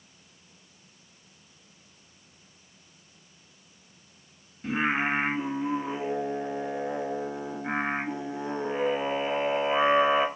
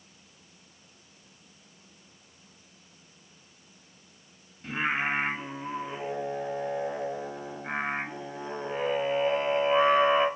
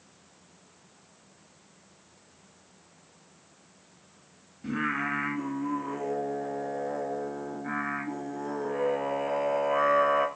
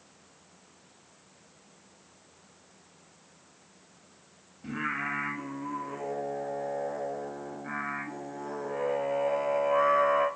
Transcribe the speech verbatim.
(no speech)